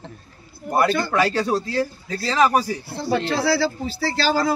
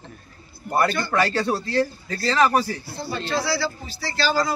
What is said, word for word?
बाहर की पढ़ाई कैसे होती है देख लिया ना आंखों से। बच्चों से जब पूछते क्या बनो